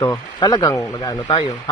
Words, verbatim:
to, talagang nag-ano tayo.